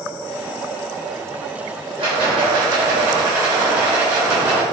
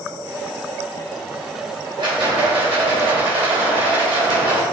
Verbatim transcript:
(no speech)